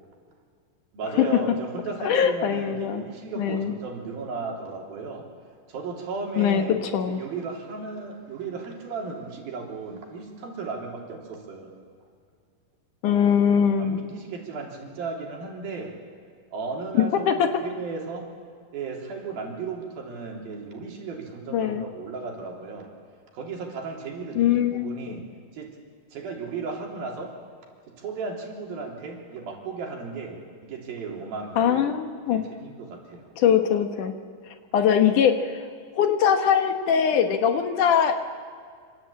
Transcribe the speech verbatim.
맞아요. 이제 혼자 살면은 다행이죠. 식욕도 네. 점점 늘어나더라고요. 저도 네, 처음에 그쵸. 요리를 하는 요리를 할 줄 아는 음식이라고 인스턴트 라면밖에 없었어요. 안 음. 믿기시겠지만 진짜기는 한데 어느 날 서울 해외에서 예, 살고 난 뒤로부터는 이게 요리 실력이 점점 네. 점점 올라가더라고요. 거기서 가장 재미를 느낀 음. 부분이 제, 제가 요리를 하고 나서 초대한 친구들한테 이게 맛보게 하는 게 이게 제 로망이고 아. 제 재미인 것 같아요. 그쵸, 그쵸, 그쵸. 맞아. 이게 혼자 살 때 내가 혼자